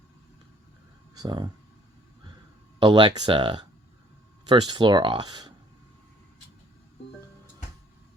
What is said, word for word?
So, Alexa, first floor off.